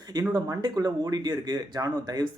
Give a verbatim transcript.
என்னோட மண்டைக்குள்ளே ஓடிட்டே இருக்குது, ஜானு தயவு